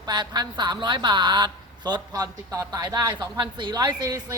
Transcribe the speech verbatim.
แปดพันสามร้อย บาทสดผ่อนติดต่อตายได้ สองพันสี่ร้อยซีซี